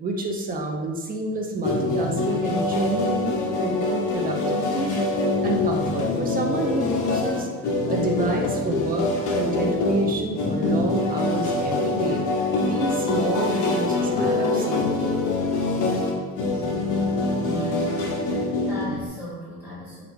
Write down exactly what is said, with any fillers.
Richer sound and seamless multitasking can genuinely promote productivity and comfort. For someone who uses a device for work, content creation, or long hours every day, these small differences add up significantly. That is so true. That is so